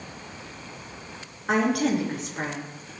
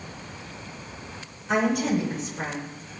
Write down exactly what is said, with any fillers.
I am ten degrees Fahrenheit.